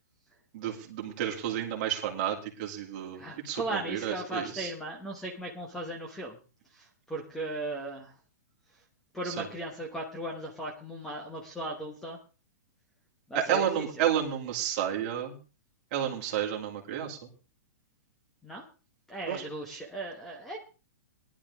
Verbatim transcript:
De, de meter as pessoas ainda mais fanáticas e de, e de falar nisso, que ela faz da irmã, não sei como é que vão fazer no filme. Porque pôr uma criança de quatro anos a falar como uma, uma pessoa adulta. Ela não, ela não me saia. Ela não me saia, já não é uma criança. Não? É adolescente. É, é,